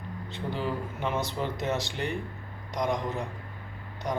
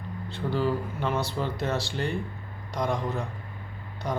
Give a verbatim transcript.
শুধু নামাজ পড়তে আসলেই তাড়াহুড়া।